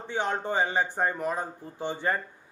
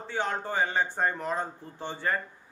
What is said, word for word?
Alto L X I model two thousand